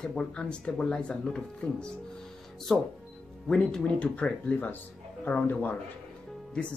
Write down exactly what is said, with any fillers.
stable, unstabilize a lot of things. So we need to, we need to pray, believers around the world. This is